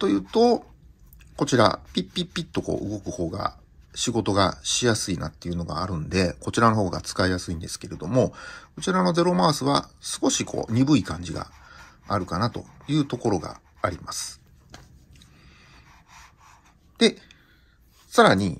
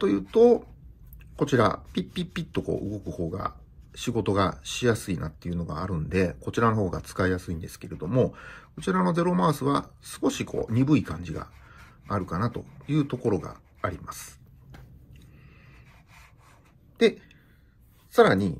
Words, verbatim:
というと、こちら、ピッピッピッとこう動く方が仕事がしやすいなっていうのがあるんで、こちらの方が使いやすいんですけれども、こちらのゼロマウスは少しこう鈍い感じがあるかなというところがあります。で、さらに、